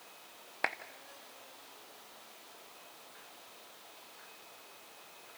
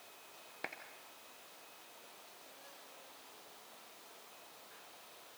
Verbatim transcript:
(no speech)